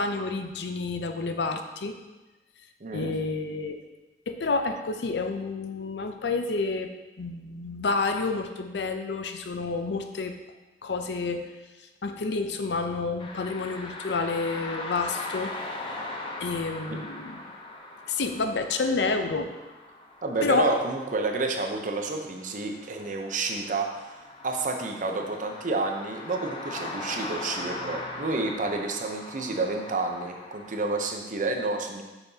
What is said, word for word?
origini da quelle parti. Mm. E, e però ecco sì, è un, è un paese vario, molto bello, ci sono molte cose, anche lì insomma hanno un patrimonio culturale vasto. E, sì, vabbè, c'è l'euro. Vabbè, però... però comunque la Grecia ha avuto la sua crisi e ne è uscita a fatica dopo tanti anni, ma comunque c'è riuscito a uscire. Però noi pare che stiamo in crisi da vent'anni, continuiamo a sentire, eh no,